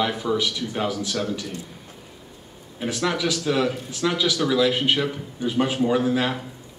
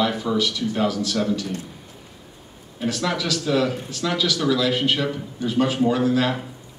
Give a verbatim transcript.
July first, two thousand seventeen. And it's not just the, it's not just the relationship, there's much more than that.